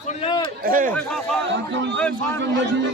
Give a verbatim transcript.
করলে